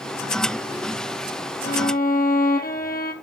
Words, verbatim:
(no speech)